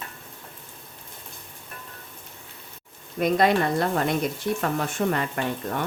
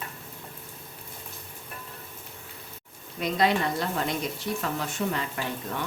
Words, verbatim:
வெங்காயம் நல்லா வணங்கிடுச்சு. இப்போ மஷ்ரூம் ஆட் பண்ணிக்கலாம்.